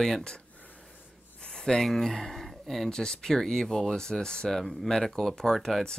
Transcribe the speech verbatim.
brilliant thing and just pure evil is this uh, medical apartheid.